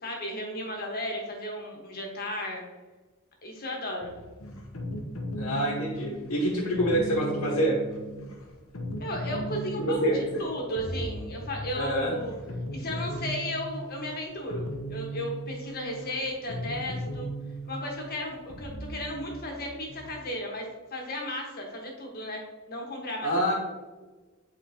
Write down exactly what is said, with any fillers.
sabe? Reunir uma galera e fazer um, um jantar. Isso eu adoro. Ah, entendi. E que tipo de comida que você gosta de fazer? Eu, eu cozinho um pouco de tudo, assim. Eu, eu, uhum. E se eu não sei, eu, eu me aventuro. Eu, eu pesquiso a receita, testo. Uma coisa que eu quero, que eu tô querendo muito fazer é pizza caseira, mas fazer a massa, fazer tudo, né? Não comprar massa. Ah,